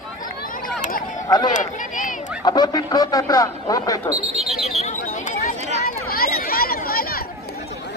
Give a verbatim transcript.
ಅಲ್ಲಿ opposite court ಹತ್ರ ಹೋಗ್ಬೇಕು.